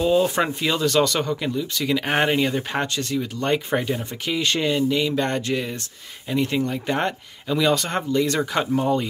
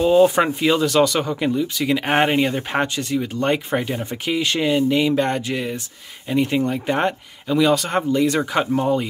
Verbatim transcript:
Full front field is also hook and loop, so you can add any other patches you would like for identification, name badges, anything like that. And we also have laser cut moly.